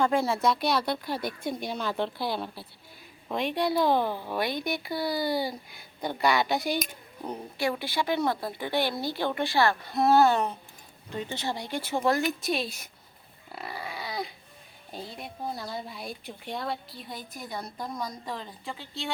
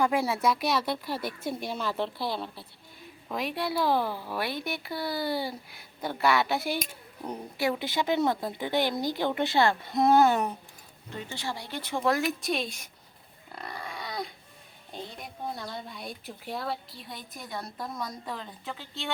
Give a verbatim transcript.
হবে না, যাকে আদর খাও, দেখছেন কিরম আদর খায় আমার কাছে। হয়ে গেল, ওই দেখুন তোর গাটা সেই কেউটো সাপের মতন, তুই তো এমনি কেউটো সাপ। হুম, তুই তো সবাইকে ছবল দিচ্ছিস। এই দেখুন আমার ভাইয়ের চোখে আবার কি হয়েছে, যন্তর মন্তর, চোখে কি